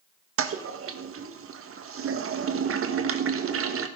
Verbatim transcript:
(no speech)